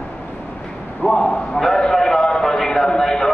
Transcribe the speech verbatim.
よろしくお願いします。ご注意ください。